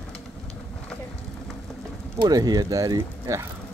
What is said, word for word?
Put it here, Daddy. Yeah.